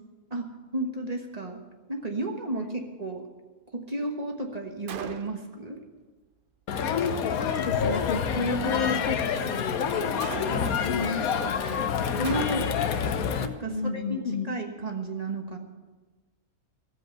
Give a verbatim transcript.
あ、本当ですか。なんかヨガも結構呼吸法とか言われますヨガそうですね、呼吸法結構言われますね。なんかそれに近い感じなのか